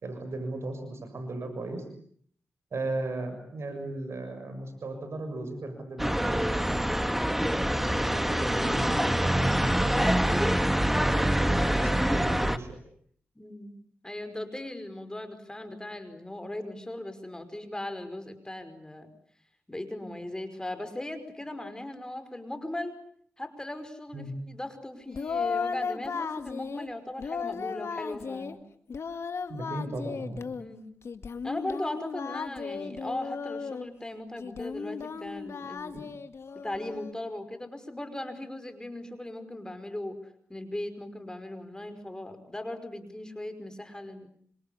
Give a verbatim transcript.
إلى حد ما متوسط بس الحمد لله كويس. آه ال- مستوى التدرج الوظيفي لحد ما مم. ايوه، انت قلت لي الموضوع بت- فعلا بتاع ان هو قريب من الشغل، بس ما قلتليش بقى على الجزء بتاع ال- بقية المميزات. فبس هي انت كده معناها ان هو في المجمل حتى لو الشغل فيه ضغط وفيه وجع دماغ، بس في المجمل يعتبر حاجة مقبولة وحلوة. ف أكيد طبعا. مم. انا برضو اعتقد ان انا يعني اه حتى لو الشغل بتاعي متعب وكده دلوقتي بتاع ال- ال- التعليم والطلبة وكده، بس برضو انا في جزء كبير من شغلي ممكن بعمله من البيت، ممكن بعمله اونلاين، فده برضو بيديني شوية مساحة لل-